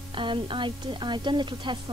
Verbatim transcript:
Um, I've, d I've done little tests